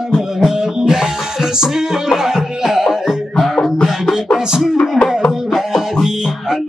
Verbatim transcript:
Rasulullah, Muhammad Rasulullah.